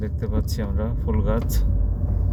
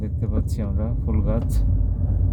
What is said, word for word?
দেখতে পাচ্ছি আমরা ফুল গাছ।